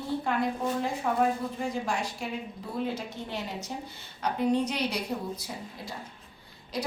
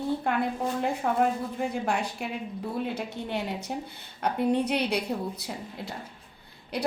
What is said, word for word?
কানে পড়লে সবাই বুঝবে যে বাইশ ক্যারেট দুল এটা কিনে এনেছেন, আপনি নিজেই দেখে বুঝছেন। এটা